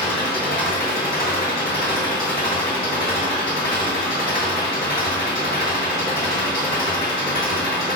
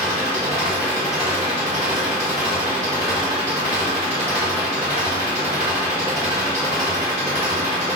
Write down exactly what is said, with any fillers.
(no speech)